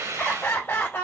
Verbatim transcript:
(no speech)